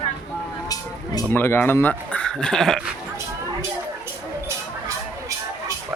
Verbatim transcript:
നമ്മൾ കാണുന്ന